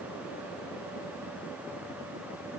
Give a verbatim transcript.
(no speech)